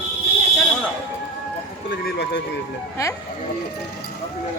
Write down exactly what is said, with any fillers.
হ্যাঁ